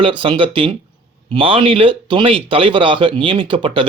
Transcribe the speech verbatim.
சங்கத்தின் மாநில துணை தலைவராக நியமிக்கப்பட்டது.